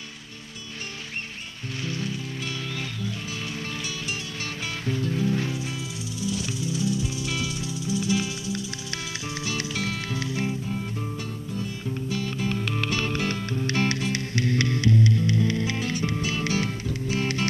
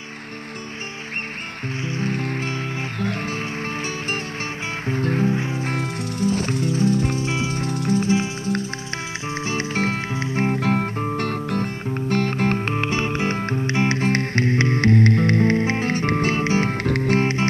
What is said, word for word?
(no speech)